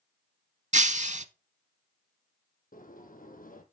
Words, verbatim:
(no speech)